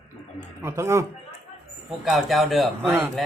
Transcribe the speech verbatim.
เอาทั้งเอาผู้เก่าเจ้าเดิมมาอีกแล้ว